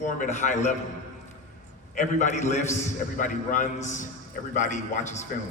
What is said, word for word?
perform at a high level. Everybody lifts, everybody runs, everybody watches film.